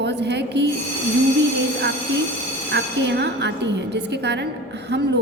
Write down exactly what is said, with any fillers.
cause है कि UV rays आपकी आपके यहाँ आती हैं, जिसके कारण हम लोग